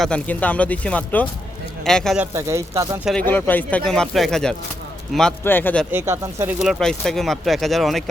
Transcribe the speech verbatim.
কাতান, কিন্তু আমরা দিচ্ছি মাত্র এক হাজার টাকা। এই কাতান শাড়িগুলোর প্রাইস থাকবে মাত্র এক হাজার, মাত্র এক হাজার। এই কাতান শাড়িগুলোর প্রাইস থাকবে মাত্র এক হাজার। অনেক